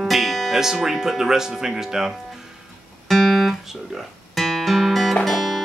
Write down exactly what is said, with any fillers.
D. This is where you put the rest of the fingers down. So go.